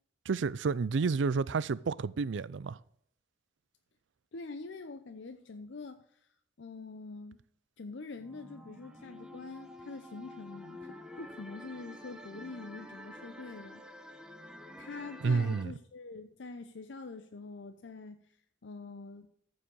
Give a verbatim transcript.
就是说你的意思就是说它是不可避免的吗？对啊，因为我感觉整个，嗯，整个人的就比如说价值观，它的形成，它不可能是说独立于整个社会的。他在就嗯是在学校的时候，在嗯